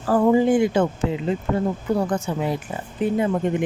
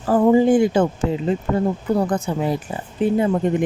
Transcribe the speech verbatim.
ആ ഉള്ളിയിലിട്ട ഉപ്പേ ഉള്ളൂ. ഇപ്പോഴൊന്നും ഉപ്പ് നോക്കാൻ സമയമായിട്ടില്ല. പിന്നെ നമുക്കിതിൽ